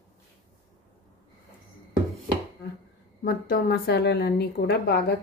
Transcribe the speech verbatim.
మొత్తం మసాలాలన్నీ కూడా బాగా